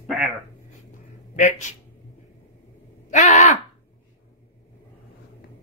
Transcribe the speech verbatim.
Matter. Bitch. Ah!